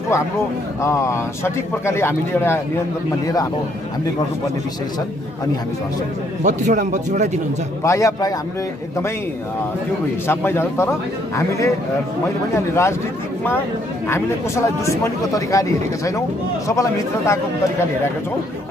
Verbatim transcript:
हाम्रो सठिक प्रकारले हामीले एउटा नियन्त्रणमा लिएर अब हामीले गर्नुपर्ने विषय छन् अनि हामी गर्छौँ। बत्तीसवटा बत्तीसवटा दिनुहुन्छ प्रायः प्रायः हामीले एकदमै त्यो हिसाबमै जान्छ। तर हामीले मैले पनि अनि राजनीतिमा हामीले कसैलाई दुश्मनीको तरिकाले हेरेका छैनौँ, सबैलाई मित्रताको तरिकाले हेरेका छौँ।